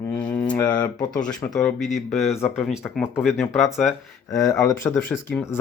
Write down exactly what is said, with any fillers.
po to, żeśmy to robili, by zapewnić taką odpowiednią pracę, ale przede wszystkim